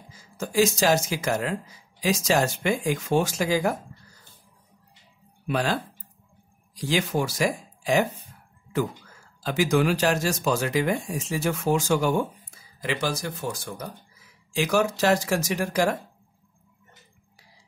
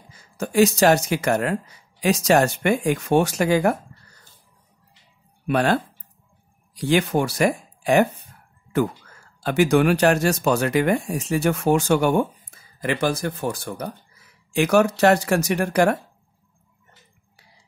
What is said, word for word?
तो इस चार्ज के कारण इस चार्ज पे एक फोर्स लगेगा, माना ये फोर्स है एफ टू। अभी दोनों चार्जेस पॉजिटिव है, इसलिए जो फोर्स होगा वो रिपल्सिव फोर्स होगा। एक और चार्ज कंसीडर करा,